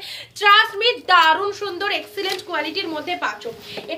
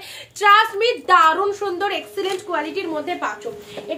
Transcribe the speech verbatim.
Trust me, দারুণ সুন্দর excellent কোয়ালিটির মধ্যে পাচ্ছ।